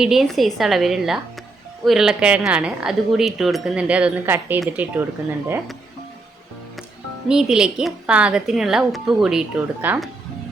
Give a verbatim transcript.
Medium size അളവിലുള്ള ഉരുളക്കിഴങ്ങാണ്, അതുകൂടി ഇട്ട് കൊടുക്കുന്നുണ്ട്. അതൊന്ന് കട്ട് ചെയ്തിട്ട് ഇട്ട് കൊടുക്കുന്നുണ്ട്. ഇനി ഇതിലേക്ക് പാകത്തിനുള്ള ഉപ്പ് കൂടി ഇട്ട് കൊടുക്കാം.